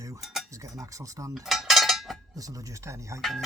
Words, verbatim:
do is get an axle stand. This will adjust any height you need.